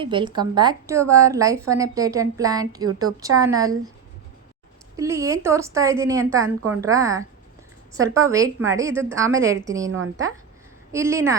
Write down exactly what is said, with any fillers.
Welcome back to our life on A plate and plant YouTube channel. ಇಲ್ಲಿ ಏನು ತೋರಿಸ್ತಾ ಇದ್ದೀನಿ ಅಂತ ಅಂದ್ಕೊಂಡ್ರಾ? ಸ್ವಲ್ಪ ವೆಯ್ಟ್ ಮಾಡಿ, ಇದು ಆಮೇಲೆ ಹೇಳ್ತೀನಿ ಏನು ಅಂತ. ಇಲ್ಲಿ ನಾನು